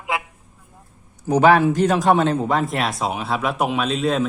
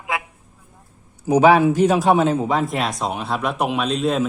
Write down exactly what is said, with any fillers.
หมู่บ้านพี่ต้องเข้ามาในหมู่บ้านเคหะสองนะครับแล้วตรงมาเรื่อยๆ